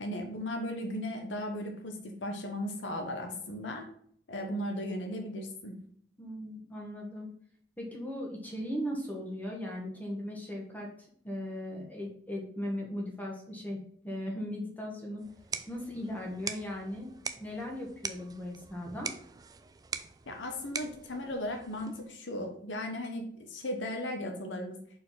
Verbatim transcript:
Hani bunlar böyle güne daha böyle pozitif başlamanı sağlar aslında. E, bunlara da yönelebilirsin. Hmm, anladım. Peki bu içeriği nasıl oluyor? Yani kendime şefkat e, et- etme motivasyon şey e, meditasyonu nasıl ilerliyor? Yani neler yapıyorum bu esnada? Ya aslında temel olarak mantık şu. Yani hani şey derler ya atalarımız.